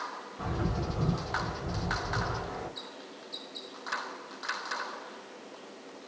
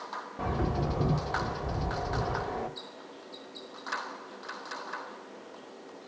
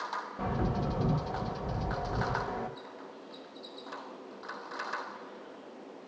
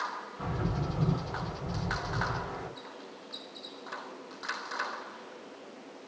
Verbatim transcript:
(no speech)